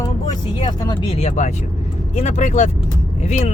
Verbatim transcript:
На боці є автомобіль, я бачу. І, наприклад, він